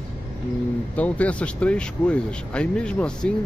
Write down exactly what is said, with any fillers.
Então tem essas três coisas. Aí mesmo assim